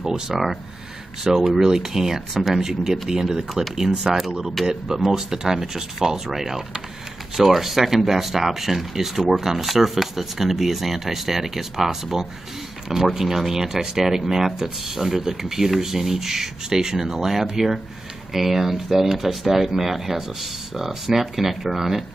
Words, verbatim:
posts are. So we really can't. Sometimes you can get the end of the clip inside a little bit, but most of the time it just falls right out. So our second best option is to work on a surface that's going to be as anti-static as possible. I'm working on the anti-static map that's under the computers in each station in the lab here, and that anti-static mat has a uh, snap connector on it,